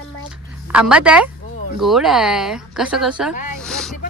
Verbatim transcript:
आंबट आहे गोड आहे कसं कसं